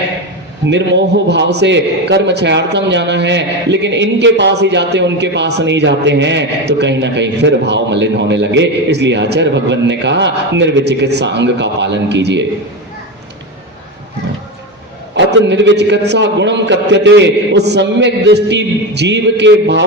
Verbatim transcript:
निर्मोह भाव से कर्म क्षयार्थम जाना है, लेकिन इनके पास ही जाते उनके पास नहीं जाते हैं, तो कहीं ना कहीं फिर भाव मलिन होने लगे। इसलिए आचार्य भगवान ने कहा निर्विचिकित्सा अंग का पालन कीजिए। अत निर्विचिकित्सा गुणम कथ्यते, उस सम्यक दृष्टि जीव के भाव